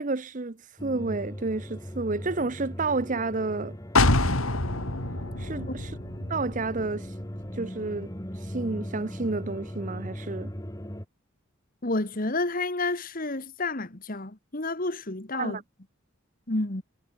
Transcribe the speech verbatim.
这个是刺猬，对，是刺猬。这种是道家的，是是道家的，就是信相信的东西吗？还是我觉得它应该是萨满教，应该不属于道。萨满？嗯。